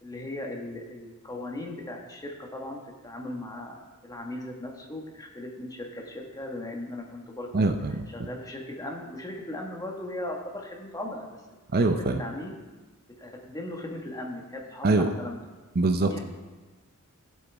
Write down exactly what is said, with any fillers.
اللي هي ال- القوانين بتاعت الشركة طبعا في التعامل مع العميل ذات نفسه بتختلف من شركة لشركة، بما إن أنا كنت برضو ايوه ايوه شغال في شركة أمن، وشركة الأمن برضو هي يعتبر خدمة عملاء، بس ايوه بالنسبة فاهم. للعميل بتقدم له خدمة الأمن اللي هي بتحافظ على ايوه سلامته. بالظبط.